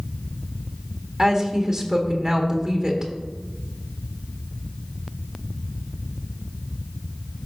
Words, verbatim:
As he has spoken, now believe it.